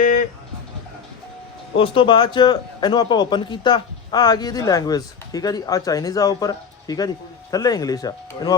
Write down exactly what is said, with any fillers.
ਉਸ ਤੋਂ ਬਾਅਦ ਚ ਇਹਨੂੰ ਆਪਾਂ ਓਪਨ ਕੀਤਾ, ਆ ਆ ਗਈ ਇਹਦੀ ਲੈਂਗੁਏਜ, ਠੀਕ ਹੈ ਜੀ। ਆ ਚਾਈਨੀਜ਼ ਆ ਉੱਪਰ, ਠੀਕ ਹੈ ਜੀ, ਥੱਲੇ ਇੰਗਲਿਸ਼ ਆ। ਇਹਨੂੰ